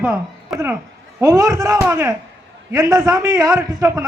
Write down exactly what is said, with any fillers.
ஒவ்வொருத்தரா வாங்க, எந்த சாமி யாரை டிஸ்டர்ப் பண்ண